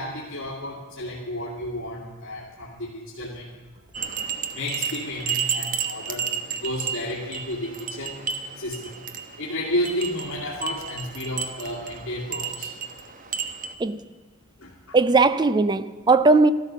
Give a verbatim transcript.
Tap the Q R code, select what you want uh, from the digital menu, makes the payment and order goes directly to the kitchen system. It reduces the human efforts and speed of the entire process. Ex- Exactly, Vinay. Automate